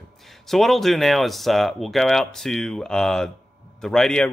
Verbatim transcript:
So what I'll do now is uh, we'll go out to uh, the radio